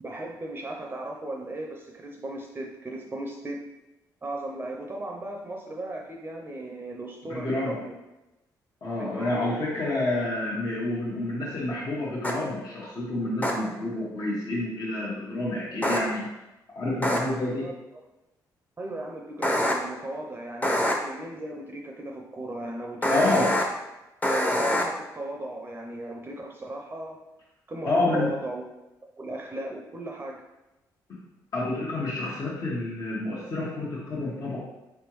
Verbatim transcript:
بحب، مش عارف هتعرفه ولا ايه، بس كريس بامستيد. كريس بامستيد اعظم لعيب. وطبعا بقى في مصر بقى اكيد يعني الاسطوره بيجرام. بيجرامي. اه انا على بيجرامي. فكره م- ومن ومن الناس المحبوبه بجرام، شخصيته من الناس المحبوبه وكويسين وكده بجرام اكيد يعني. عارف انت حاجه زي دي؟ بالظبط. ايوه يا عم بيجرامي متواضع يعني، مين زي ابو تريكه كده في الكوره يعني. ابو تريكه اه آه، قمه التواضع يعني. ابو تريكه بصراحه قمه في اه من التواضع والاخلاق وكل حاجه. ابو تريكه من الشخصيات المؤثره في كره القدم طبعا.